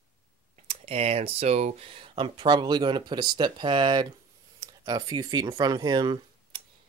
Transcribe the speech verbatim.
And so I'm probably going to put a step pad a few feet in front of him